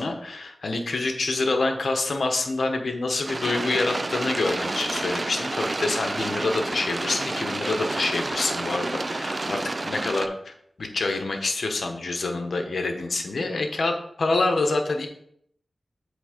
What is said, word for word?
Hani iki yüz üç yüz liradan kastım aslında hani bir nasıl bir duygu yarattığını görmek için söylemiştim. Tabii ki de sen bin lira da taşıyabilirsin, iki bin lira da taşıyabilirsin bu arada. Artık ne kadar bütçe ayırmak istiyorsan cüzdanında yer edinsin diye. E, kağıt paralar da zaten ilk